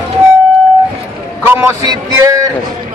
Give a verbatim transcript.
como si tierra